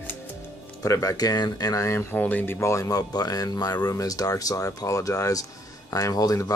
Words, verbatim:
put it back in, and I am holding the volume up button. My room is dark, so I apologize. I am holding the